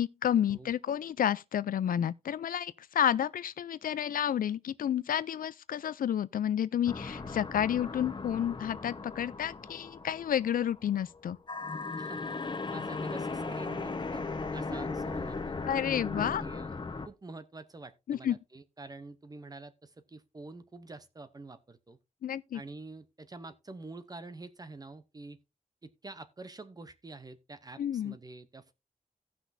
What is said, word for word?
कमी हो. तर कोणी जास्त प्रमाणात. तर मला एक साधा प्रश्न विचारायला आवडेल, की तुमचा दिवस कसा सुरू होतो? म्हणजे तुम्ही सकाळी उठून फोन हातात पकडता, की काही वेगळं रुटीन असतं? माझा दिवस स्क्रीन असा सुरू होतो अरे वाह! आणि अ, खूप महत्त्वाचं वाटतं मला ते. कारण तुम्ही म्हणालात तसं, की फोन खूप जास्त आपण वापरतो नक्कीच. आणि त्याच्या मागचं मूळ कारण हेच आहे ना हो, की इतक्या आकर्षक गोष्टी आहेत त्या हं. ॲप्समध्ये, त्या